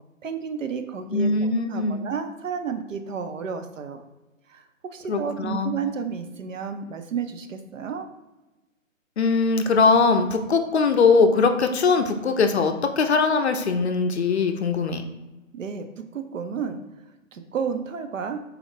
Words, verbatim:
펭귄들이 거기에 음. 적응하거나 살아남기 더 어려웠어요. 혹시 더 그렇구나. 궁금한 점이 있으면 말씀해 주시겠어요? 음 그럼 북극곰도 그렇게 추운 북극에서 어떻게 살아남을 수 있는지 궁금해. 네, 북극곰은 두꺼운 털과